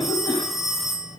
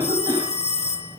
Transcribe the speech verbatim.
(no speech)